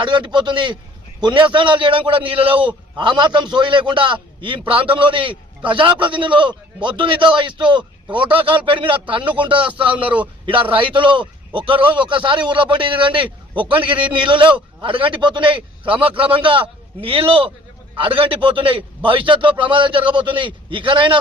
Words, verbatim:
అడుగట్టిపోతుంది. పుణ్యస్నానాలు చేయడం కూడా నీళ్లు లేవు. ఆ మాత్రం సోయి లేకుండా ఈ ప్రాంతంలోని ప్రజాప్రతినిధులు మొద్దు నిద్ర వహిస్తూ ప్రోటోకాల్ పేరు మీద తన్నుకుంటూ వస్తా ఉన్నారు. ఇక్కడ రైతులు ఒక్కరోజు ఒక్కసారి ఊర్లో పడి తిరగండి, ఒక్కరికి నీళ్లు లేవు, అడుగంటిపోతున్నాయి. క్రమక్రమంగా నీళ్లు అడుగంటిపోతున్నాయి. భవిష్యత్తులో ప్రమాదం జరగబోతుంది. ఇకనైనా